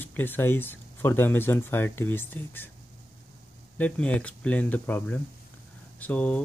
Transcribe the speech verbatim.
display size for the Amazon Fire T V six. Let me explain the problem. So